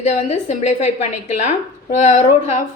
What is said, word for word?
இதை வந்து சிம்பிளிஃபை பண்ணிக்கலாம். Root of